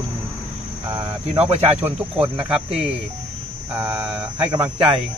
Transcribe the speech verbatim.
พี่น้องประชาชนทุกคนนะครับที่ให้กำลังใจ